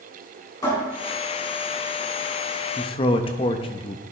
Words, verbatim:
You throw a torch into